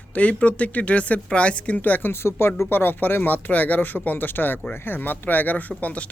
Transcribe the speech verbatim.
তো এই প্রত্যেকটি ড্রেসের প্রাইস কিন্তু এখন সুপার ডুপার অফারে মাত্র এগারোশো পঞ্চাশ টাকা করে। হ্যাঁ, মাত্র এগারোশো পঞ্চাশ